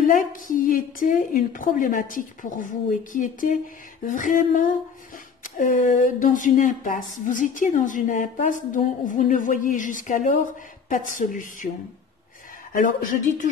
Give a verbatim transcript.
Là qui était une problématique pour vous et qui était vraiment euh, dans une impasse. Vous étiez dans une impasse dont vous ne voyiez jusqu'alors pas de solution. Alors je dis toujours